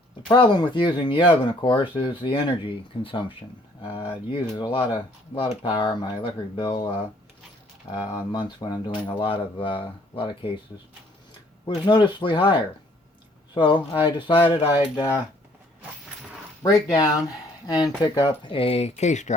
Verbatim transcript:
The problem with using the oven, of course, is the energy consumption. Uh, it uses a lot of a lot of power. My electric bill uh, uh, on months when I'm doing a lot of uh, a lot of cases was noticeably higher. So I decided I'd uh, break down and pick up a case driver.